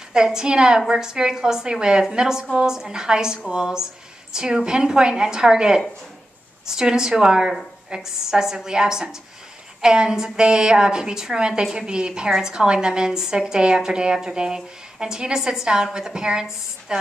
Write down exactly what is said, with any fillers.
that Tina works very closely with middle schools and high schools to pinpoint and target students who are excessively absent. And they uh, could be truant, they could be parents calling them in sick day after day after day. And Tina sits down with the parents, the